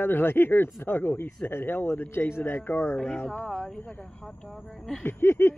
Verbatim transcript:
Other lady here in Snuggle, he said, hell with it chasing that car around. He's hot. He's like a hot dog right now.